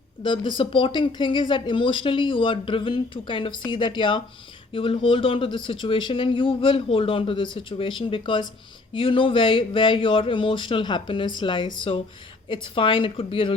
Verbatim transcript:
the the supporting thing is that emotionally you are driven to kind of see that, yeah, you will hold on to the situation, and you will hold on to the situation because you know where where your emotional happiness lies. So it's fine. It could be a